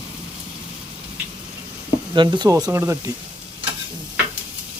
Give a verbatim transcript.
രണ്ട് സോസ് അങ്ങോട്ട് തട്ടി